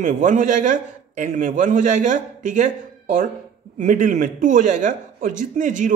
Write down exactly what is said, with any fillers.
में वन हो जाएगा, एंड में वन हो जाएगा, ठीक है, और मिडिल में टू हो जाएगा, और जितने जीरो